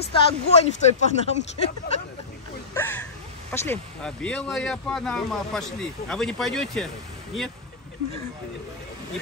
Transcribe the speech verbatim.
Просто огонь в той панамке. Пошли. А белая панама, пошли. А вы не пойдете? Нет?